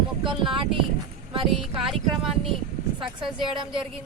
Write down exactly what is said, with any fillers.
మొక్కలు నాటి మరి కార్యక్రమాన్ని సక్సెస్ చేయడం జరిగింది.